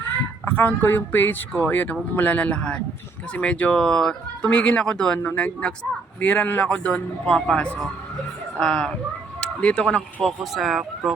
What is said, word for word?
account ko, yung page ko, yun, namumula na lahat. Kasi medyo tumigil ako doon, no, nag, nag, bira na lang ako doon pumapasok. Uh, dito ko nag-focus sa